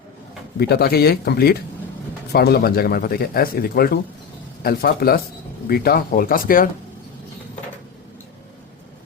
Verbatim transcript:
Beta ताकि ये complete formula बन जाएगा हमारे पास। देखिए S is equal to alpha plus beta whole का स्क्वायर